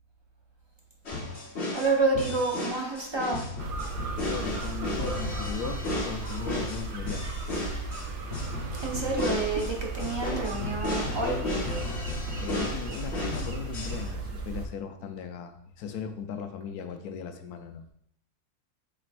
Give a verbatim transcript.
Hola Rodrigo, ¿cómo has estado? ¿En serio? ¿De, de qué tenías reunión hoy? Se suele hacer bastante acá. Se suele juntar la familia cualquier día de la semana, ¿no?